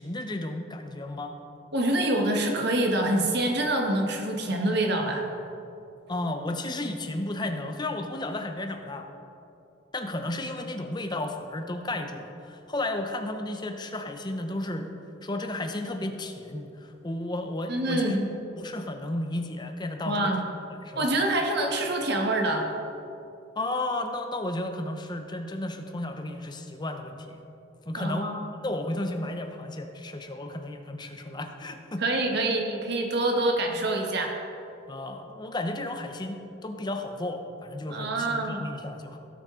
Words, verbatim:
甜的这种感觉吗？我觉得有的是可以的，很鲜，真的能吃出甜的味道来。啊，我其实以前不太能，虽然我从小在海边长大，但可能是因为那种味道反而都盖住了。后来我看他们那些吃海鲜的，都是说这个海鲜特别甜，我我我我其实嗯，不是很能理解 get 到这个甜的哇，感受。我觉得还是能吃出甜味儿的。哦，那那我觉得可能是真真的是从小这个饮食习惯的问题。我可能那我回头去买点螃蟹吃吃，我可能也能吃出来。可以可以，你可以多多感受一下。啊，我感觉这种海鲜都比较好做，反正就是说清蒸一啊。下就好。